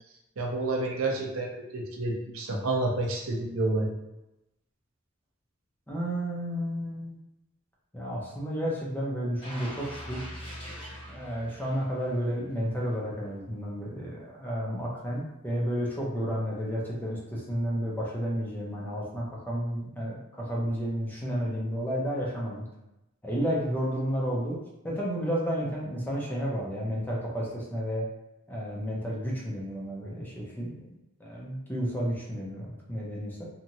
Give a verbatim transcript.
Ya, bu olay beni gerçekten kötü etkiledi Gibson. Anlatmak istediğim bir olay. Eee, Ya aslında gerçekten böyle düşününce çok şükür eee, şu ana kadar böyle mental olarak en azından böyle eee, aklen beni böyle çok yoran ya da gerçekten üstesinden böyle baş edemeyeceğim hani altından kalkam, yani kalkabileceğimi düşünemediğim bir olay daha yaşamadım. Ya illa ki zor durumlar oldu. Ve tabii bu biraz daha insan- insanın şeyine bağlı ya mental kapasitesine ve eee, mental güç mü denir ona böyle şey fi- eee, duygusal güç mü denir artık ne deniyorsa.